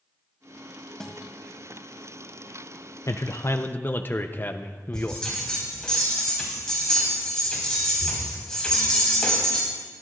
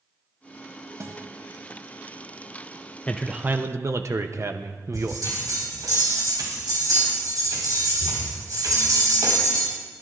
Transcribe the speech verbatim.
Entered Highland Military Academy, New York.